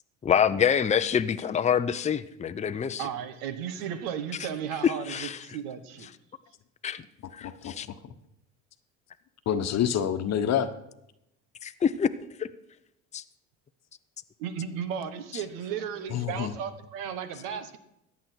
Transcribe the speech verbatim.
Live game, that should be kind of hard to see. Maybe they missed All it. right, if you see the play, you tell me how hard is it to see that shit. When the he saw it with the nigga that. Boy, this shit literally bounced off the ground like a basket.